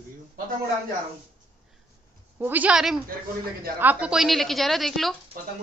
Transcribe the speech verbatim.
पतंग उड़ाने जा रहा हूँ। वो भी जा रहे हैं, आपको कोई नहीं लेके जा रहा, देख लो।